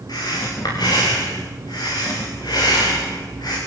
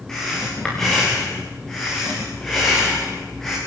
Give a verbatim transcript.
(no speech)